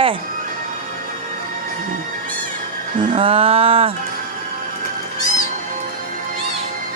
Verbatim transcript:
Ah.